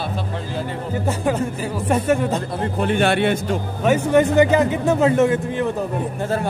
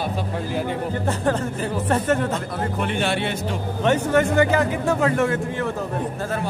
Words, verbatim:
सब पढ़ लिया देखो कितना पढ़ा देखो सच सच बताओ अभी खोली जा रही है स्टोव भाई सुबह सुबह क्या कितना पढ़ लोगे तुम ये बताओ पहले